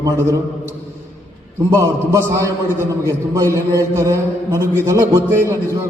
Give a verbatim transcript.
ಮಾಡಿದ್ರು ತುಂಬ ಅವ್ರು ತುಂಬ ಸಹಾಯ ಮಾಡಿದ್ದಾರೆ ನಮಗೆ. ತುಂಬ ಇಲ್ಲೆಲ್ಲ ಹೇಳ್ತಾರೆ, ನನಗೆ ಇದೆಲ್ಲ ಗೊತ್ತೇ ಇಲ್ಲ ನಿಜವಾಗ.